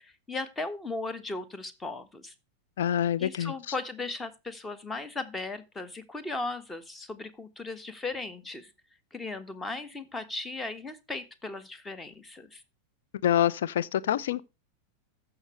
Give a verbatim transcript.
e até o humor de outros povos. Ah, é Isso verdade. pode deixar as pessoas mais abertas e curiosas sobre culturas diferentes, criando mais empatia e respeito pelas diferenças. Nossa, faz total sim.